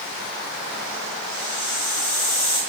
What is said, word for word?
(no speech)